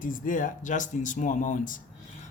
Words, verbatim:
is there just in small amounts.